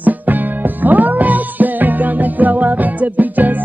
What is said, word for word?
or else they're gonna grow up to be just